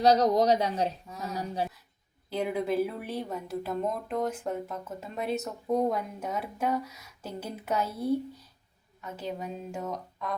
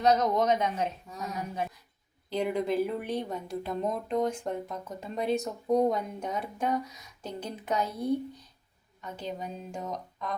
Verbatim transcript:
ಇವಾಗ ಹೋಗೋದಂಗಾರೆ ಹನ್ನೊಂದು ಗಂಟೆ. ಎರಡು ಬೆಳ್ಳುಳ್ಳಿ, ಒಂದು ಟೊಮೊಟೊ, ಸ್ವಲ್ಪ ಕೊತ್ತಂಬರಿ ಸೊಪ್ಪು, ಒಂದು ಅರ್ಧ ತೆಂಗಿನಕಾಯಿ, ಹಾಗೆ ಒಂದು